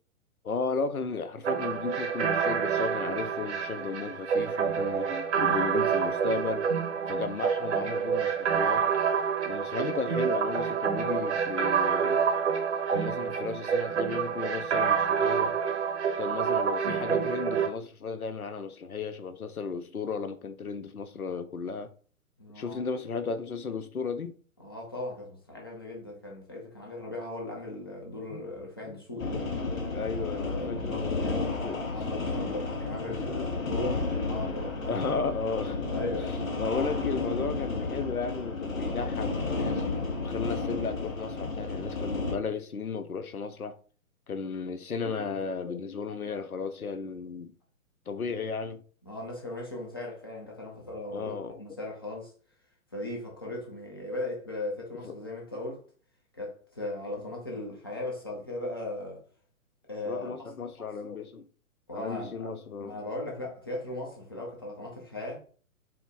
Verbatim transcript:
آه، اللي هو كان حرفيًا كانوا بيجيبوا شكل المواصلات بس هو كان عارفهم وشاف دمهم خفيف وإن هم يبقوا نجوم في المستقبل، فجمّعهم وعمل بيهم مسرحيات، ومسرحياته كانت حلوة يعني هو مثلًا كان بييجي في كان مثلًا في رأس السنة تلاقيه بييجي كل راس سنة مسرحية، كان مثلًا لو في حاجة ترند في مصر فبدأ يعمل عنها مسرحية شبه مسلسل الأسطورة لمّا كان ترند في مصر كلّها، شُفت أنت آه. المسرحية بتاعة مسلسل الأسطورة دي؟ آه طبعًا كانت مسرحية جامدة جدًا، كان ساعتها كان علي ربيع هو اللي عامل دور رفاعي الدسوقي. أيوه أنا فاكر الموضوع ده كان عمل اللي هو كان عامل دور آه، آه، أيوه، أيوه. باقول لك الموضوع كان حلو يعني وكان بيضحّك الناس، وخلّى الناس ترجع تروح مسرح تاني، الناس كانت بقى لها سنين ما بتروحش مسرح، كان السينما بالنسبة لهم هي خلاص هي الطبيعي يعني. آه، الناس كانوا نسيوا المسارح فعلًا، جات عليهم فترة بطلوا آه. المسارح خالص، فدي فكّرتهم هي بدأت بتياترو ف مصر زي ما أنت قُلت، كانت على قناة الحياة بس بعد كده بقى راحوا آآ مسرح مسرح مصر على مصر إم بي سي على إم بي سي وأنا مصر ما أنا آه. باقول لك لأ، تياترو مصر في الأول كانت على قناة الحياة